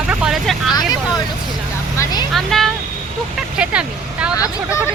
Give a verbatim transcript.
আমরা কলেজের আগে বড় ছিলাম, মানে আমরা টুকটাক খেতামই, তাও আবার ছোট ছোট